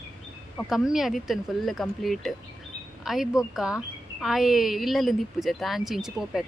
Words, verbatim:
ಕಮ್ಮಿ ಆದಿತ್ತನು full complete ಐಬೊಕ್ಕ ಆಯೆ ಇಲ್ಲಲ್ಲಿ ದಿಪ್ಪು ಜತ ಅಂಚಿ ಇಂಚಿ ಪೋಪೆ